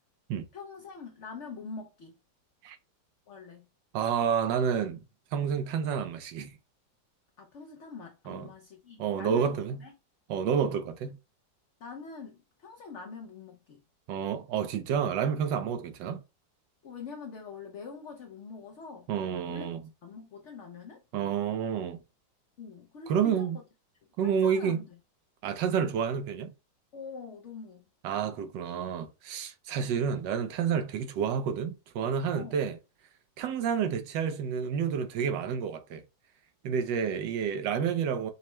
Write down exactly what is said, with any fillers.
음. 평생 라면 못 먹기. 원래. 아, 나는 평생 탄산 안 마시기. 아, 평생 탄 마, 안 어, 마시기. 어, 너 라면 같으면? 대신에 어, 너는 어떨 것 같아? 나는 평생 라면 못 먹기. 어, 어, 진짜? 라면 평생 안 먹어도 괜찮아? 어, 왜냐면 내가 원래 매운 거 잘 못 먹어서 어, 블랙버섯 안 먹거든, 라면은? 어, 어, 그래서 그러면, 괜찮거든. 그럼 뭐 탈선은 이게, 안 돼. 아, 탄산을 좋아하는 편이야? 어, 너무. 아, 그렇구나. 사실은 나는 탄산을 되게 좋아하거든? 좋아는 어, 하는데, 탄산을 대체할 수 있는 음료들은 되게 많은 것 같아. 근데 이제 이게 라면이라고